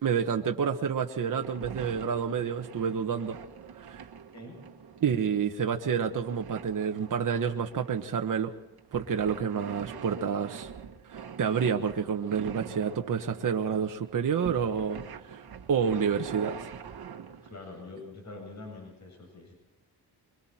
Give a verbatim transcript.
Me decanté por hacer bachillerato en vez de grado medio, estuve dudando. Y hice bachillerato como para tener un par de años más para pensármelo, porque era lo que más puertas te abría, porque con el bachillerato puedes hacer o grado superior o, o universidad. Claro, yo, yo, también yo también hice eso, sí, sí.